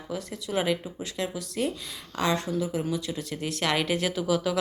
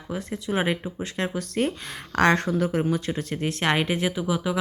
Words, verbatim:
করছি, চুলাটা একটু পরিষ্কার করছি আর সুন্দর করে মুছে টুছে দিয়েছি। আর এটা যেহেতু গতকাল